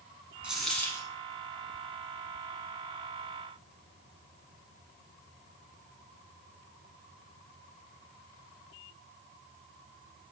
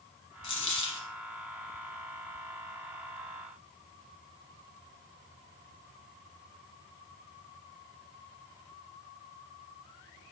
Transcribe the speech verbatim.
(no speech)